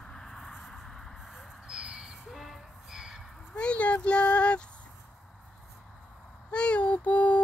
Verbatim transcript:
Hi, love loves. Hi, Obo.